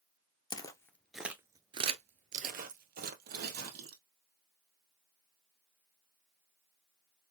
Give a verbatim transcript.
(no speech)